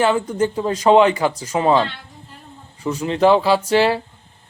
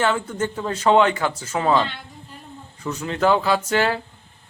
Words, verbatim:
আমি তো দেখতে পাই সবাই খাচ্ছে সমান, সুস্মিতাও খাচ্ছে,